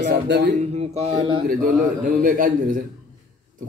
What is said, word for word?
Sabda bi, jole nama me kan jole sen.